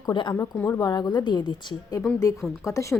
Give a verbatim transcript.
করে আমরা কুমড়োর বড়াগুলো দিয়ে দিচ্ছি এবং দেখুন কত সুন্দর